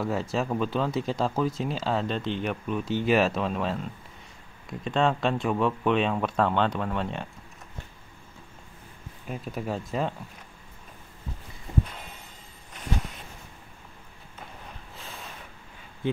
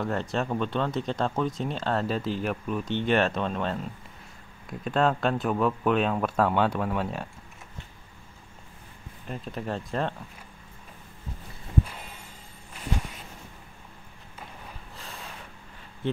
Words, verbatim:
gacha. Kebetulan tiket aku di sini ada tiga puluh tiga, teman-teman. Oke, kita akan coba pool yang pertama, teman-teman ya. Oke, kita gacha.